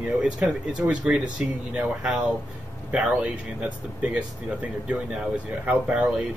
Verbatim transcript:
You know, it's kind of it's always great to see, you know, how barrel aging, and that's the biggest, you know, thing they're doing now is, you know, how barrel aging